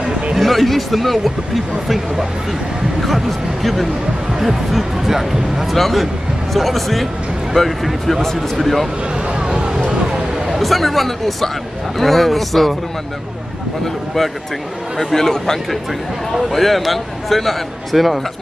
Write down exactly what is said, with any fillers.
You know, he needs to know what the people are thinking about the food. You can't just be giving dead food. Exactly. That's you know what I mean? So obviously, Burger King, if you ever see this video, just let me run a little something. Let me run a little something for the man them. Run a little burger thing, maybe a little pancake thing. But yeah, man, say nothing. Say nothing.